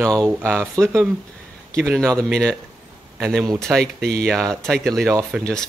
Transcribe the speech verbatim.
I'll uh, flip them, give it another minute, and then we'll take the uh, take the lid off and just